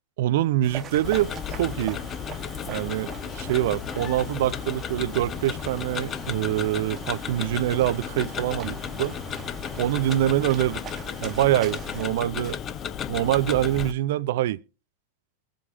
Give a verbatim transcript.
Onun müzikleri de çok iyi. Yani şey var, on altı dakikalık şöyle dört beş tane e, farklı müziğini ele aldık kayıt falan var YouTube'da. Onu dinlemeni öneririm. Yani bayağı iyi. Normalde normal bir anime müziğinden daha iyi.